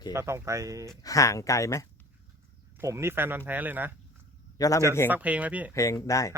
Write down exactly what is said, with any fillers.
ก็ต้องไปห่างไกลไหมผมนี่แฟนวันแท้เลยนะยอดรักมีเพลงสักเพลงไหมพี่เพลงได้